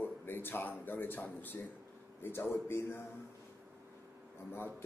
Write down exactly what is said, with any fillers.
嚟撐有嚟撐肉先，你走去邊啦？係嘛？